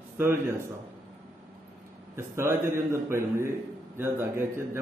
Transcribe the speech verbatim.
स्थळ जे आसा त्या स्थळाचेर येवन जर पळयलें म्हणजे ज्या जाग्याचेर